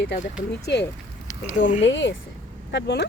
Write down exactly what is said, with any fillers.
এটাও দেখো নিচে দম লেগে গেছে, কাটবো না?